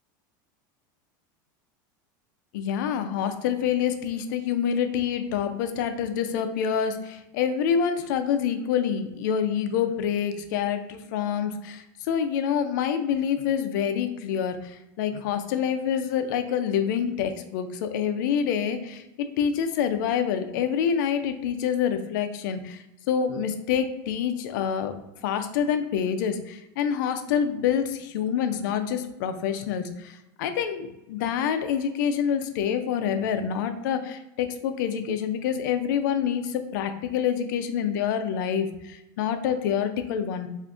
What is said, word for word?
Yeah, hostel failures teach the humility, topper status disappears, everyone struggles equally. Your ego breaks, character forms. So, you know, my belief is very clear. Like, hostel life is uh, like a living textbook. So, every day it teaches survival, every night it teaches a reflection. So, mistake teach uh, faster than pages, and hostel builds humans, not just professionals. I think that education will stay forever, not the textbook education, because everyone needs a practical education in their life, not a theoretical one.